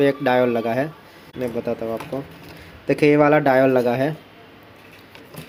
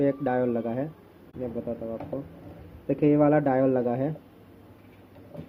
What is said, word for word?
एक डायोल लगा है, मैं बताता हूँ आपको। देखिए ये वाला डायोल लगा है,